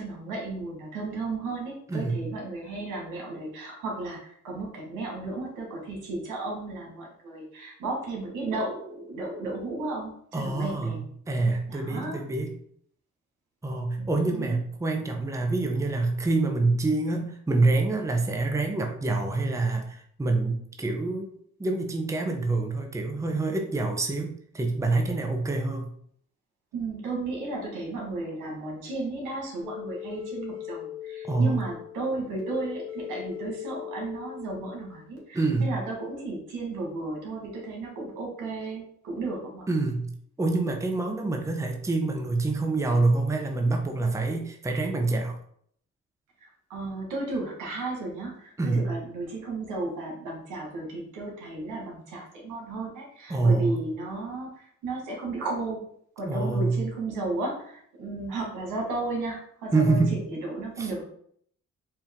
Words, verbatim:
nó ngậy ngùi, nó thơm thơm hơn ấy. Tôi Ừm. thấy mọi người hay làm mẹo đấy. Hoặc là có một cái mẹo nữa mà tôi có thể chỉ cho ông là mọi người bóp thêm một ít đậu đậu đậu hũ á ông, cho nó mềm Ồ! mềm. À, tôi biết, Đó. tôi biết. Ồ, ủa, nhưng Ừm. mà quan trọng là ví dụ như là khi mà mình chiên á, mình rán á là sẽ rán ngập dầu hay là mình, kiểu, giống như chiên cá bình thường thôi, kiểu, hơi hơi ít dầu xíu, thì bà thấy cái nào ô kê hơn? Ừm, tôi nghĩ là tôi thấy mọi người làm món chiên ấy, đa số mọi người hay chiên ngập dầu. Nhưng Ồ. mà tôi với tôi ấy, thì tại vì tôi sợ ăn nó dầu mỡ nó ấy, nên Ừm. là tôi cũng chỉ chiên vừa vừa thôi vì tôi thấy nó cũng ô kê, cũng được ông ạ. Ừm. Ủa, nhưng mà cái món đó mình có thể chiên bằng nồi chiên không dầu được hông? Hay là mình bắt buộc là phải phải rán bằng chảo? Ờ, tôi thử cả hai rồi nhá. Tôi thử Ừm. cả nồi chiên không dầu và bằng chảo rồi thì tôi thấy là bằng chảo sẽ ngon hơn đấy. Bởi Ồ. vì nó nó sẽ không bị khô. Còn đâu nồi Ồ. chiên không dầu á, ừm, hoặc là do tôi nha, hoặc do tôi chỉnh nhiệt độ nó không được.